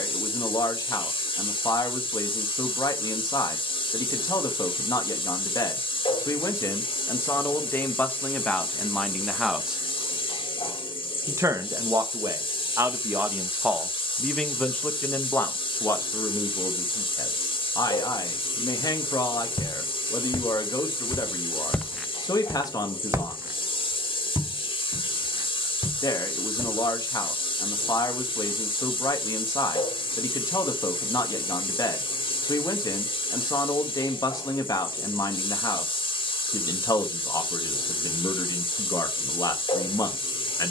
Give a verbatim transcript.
It was in a large house, and the fire was blazing so brightly inside that he could tell the folk had not yet gone to bed. So he went in and saw an old dame bustling about and minding the house. He turned and walked away, out of the audience hall, leaving von Schlichten and Blount to watch the removal of the heat heads. Aye, aye, you may hang for all I care, whether you are a ghost or whatever you are. So he passed on with his ox. There it was in a large house, and the fire was blazing so brightly inside that he could tell the folk had not yet gone to bed. So he went in and saw an old dame bustling about and minding the house. His intelligence operatives had been murdered in Stuttgart in the last three months,